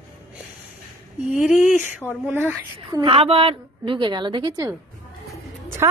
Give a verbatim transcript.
ইরি সর্বনাশ, আবার ঢুকে গেল, দেখেছো?